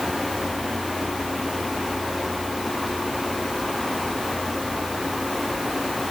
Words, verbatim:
(no speech)